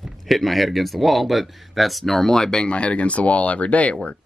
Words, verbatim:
hit my head against the wall, but that's normal. I bang my head against the wall every day at work.